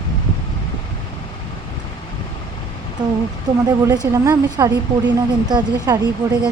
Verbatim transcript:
তো তোমাদের বলেছিলাম না আমি শাড়ি পরি না, কিন্তু আজকে শাড়ি পরে গেছি।